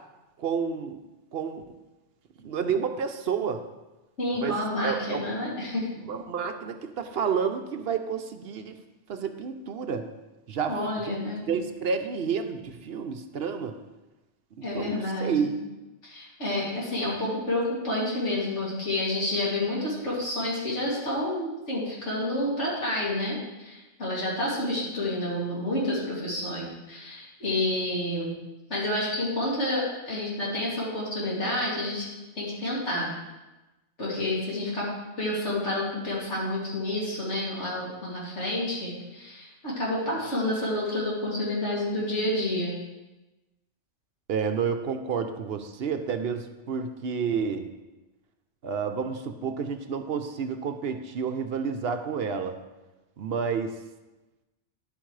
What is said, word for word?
com, com não é nenhuma pessoa. Sim, mas uma máquina, é né? Uma máquina que está falando que vai conseguir fazer pintura. Já, Olha, já, né? já escreve enredo de filmes, trama. É Então, não verdade. sei. É, assim, é um pouco preocupante mesmo, porque a gente já vê muitas profissões que já estão, assim, ficando para trás, né? Ela já está substituindo muitas profissões. E, mas eu acho que enquanto a gente ainda tem essa oportunidade, a gente tem que tentar. Porque se a gente ficar pensando, parando para pensar muito nisso, né, lá, lá na frente, acaba passando essas outras oportunidades do dia a dia. É, não, eu concordo com você, até mesmo porque ah, vamos supor que a gente não consiga competir ou rivalizar com ela. Mas